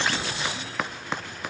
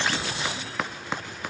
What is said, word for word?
(no speech)